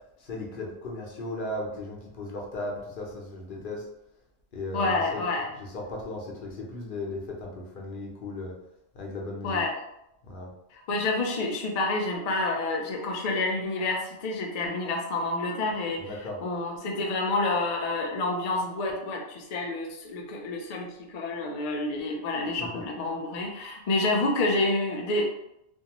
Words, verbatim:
C'est les clubs commerciaux là, où les gens qui posent leur table, tout ça, ça je déteste. Et euh, ouais, ça, ouais. Je sors pas trop dans ces trucs. C'est plus les, les fêtes un peu friendly, cool, euh, avec de la bonne musique. Ouais. Voilà. Ouais, j'avoue, je suis, je suis pareil, j'aime pas. Euh, j'ai- quand je suis allée à l'université, j'étais à l'université en Angleterre et D'accord. on, c'était vraiment le, euh, l'ambiance boîte-boîte, tu sais, le, le, le sol qui colle, euh, les, voilà, les gens complètement bourrés. Mais j'avoue que j'ai eu des,